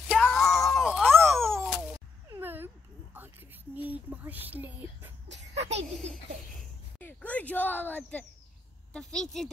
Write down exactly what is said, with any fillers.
Oh! Maybe I just need my sleep. Good job at the defeated